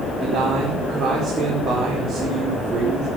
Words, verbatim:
And I, Christ, stand by and see you free.